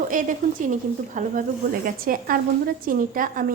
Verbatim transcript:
তো এই দেখুন চিনি কিন্তু ভালোভাবে গলে গেছে। আর বন্ধুরা চিনিটা আমি